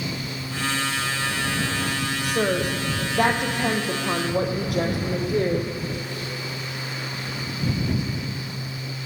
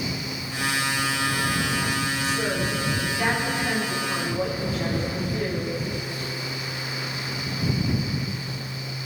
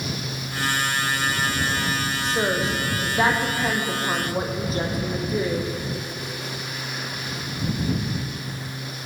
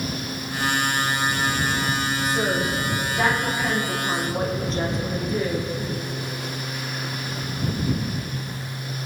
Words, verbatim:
Sir, that depends upon what you gentlemen do.